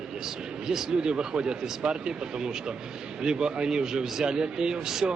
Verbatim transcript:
Есть люди выходят из партии, потому что либо они уже взяли от нее все,